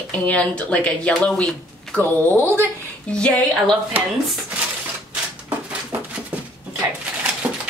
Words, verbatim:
and like a yellowy gold. Yay, I love pens. Okay,